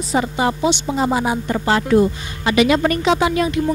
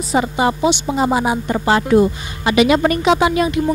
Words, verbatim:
serta pos pengamanan terpadu. Adanya peningkatan yang dimungkinkan